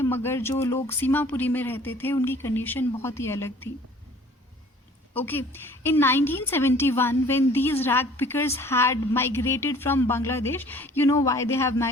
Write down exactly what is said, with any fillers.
मगर जो लोग सीमापुरी में रहते थे उनकी कंडीशन बहुत ही अलग थी. Okay, in nineteen seventy-one, when these rag pickers had migrated from Bangladesh, you know why they have migrated?